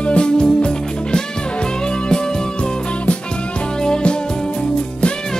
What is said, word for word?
(no speech)